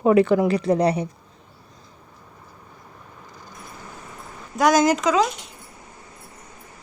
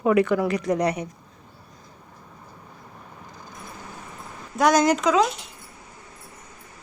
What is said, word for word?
फोडी करून घेतलेल्या आहेत. झालं नीट करून.